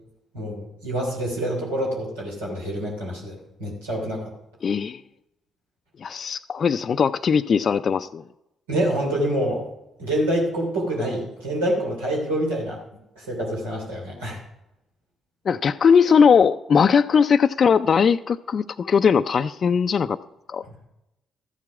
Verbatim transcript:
もう岩すれすれのところ通ったりしたんで、ヘルメットなしで。めっちゃ危なかった。ええ、いや、すごいです。本当アクティビティされてますね。ね、本当にもう、現代っ子っぽくない、現代っ子の対義語みたいな生活をしてましたよね。なんか逆にその真逆の生活から大学、東京での大変じゃなかったですか？